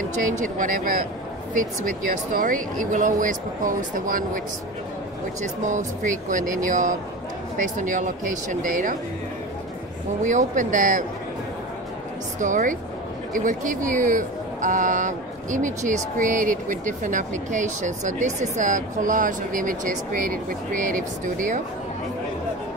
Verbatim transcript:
And change it whatever fits with your story. It will always propose the one which which is most frequent in your based on your location data. When we open the story, it will give you uh, images created with different applications. So this is a collage of images created with Creative Studio.